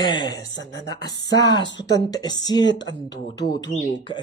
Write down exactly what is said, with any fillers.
sana na asa sutan te esiet ando tu tu